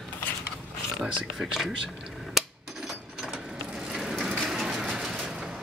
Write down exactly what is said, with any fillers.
Classic fixtures.